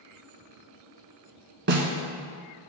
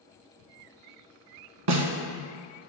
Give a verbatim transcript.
(no speech)